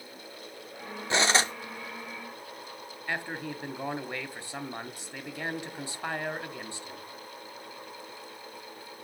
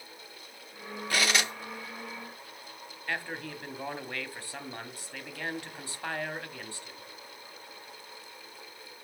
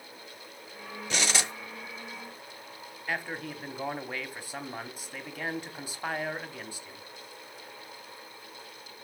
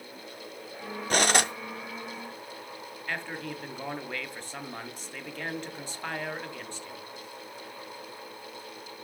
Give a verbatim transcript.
After he had been gone away for some months, they began to conspire against him.